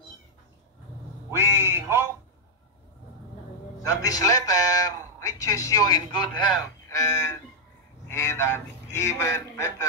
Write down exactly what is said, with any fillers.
We hope that this letter reaches you in good health and in an even better